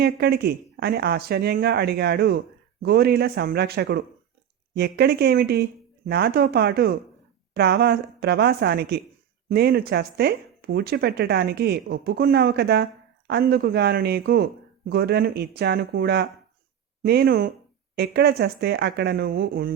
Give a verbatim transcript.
ఎక్కడికి అని ఆశ్చర్యంగా అడిగాడు గోరీల సంరక్షకుడు. ఎక్కడికేమిటి, నాతో పాటు ప్రవా ప్రవాసానికి నేను చస్తే పూడ్చిపెట్టడానికి ఒప్పుకున్నావు కదా, అందుకుగాను నీకు గొర్రెను ఇచ్చాను కూడా. నేను ఎక్కడ చస్తే అక్కడ నువ్వు ఉండి